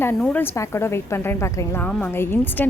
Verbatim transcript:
நான் நூடுல்ஸ் பேக்கோட வெயிட் பண்ணுறேன்னு பார்க்குறீங்களா? ஆமாங்க, இன்ஸ்டன்ட்